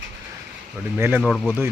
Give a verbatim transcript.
ನೋಡಿ ಮೇಲೆ ನೋಡ್ಬೋದು.